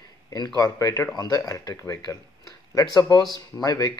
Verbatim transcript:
incorporated on the electric vehicle. Let's suppose my vehicle